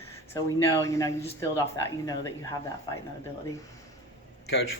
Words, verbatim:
So we know, you know, you just build off that, you know that you have that fight and that ability. Coach,